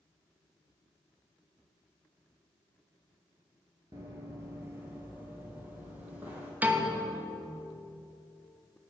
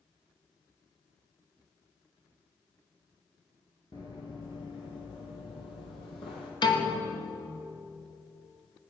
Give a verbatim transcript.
(no speech)